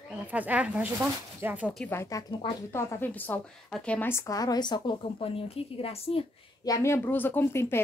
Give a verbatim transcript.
Ela faz, ah, vai ajudar? Já falou que vai, tá aqui no quarto Vitória, tá vendo, pessoal? Aqui é mais claro, olha só, coloquei um paninho aqui, que gracinha. E a minha blusa, como tem pé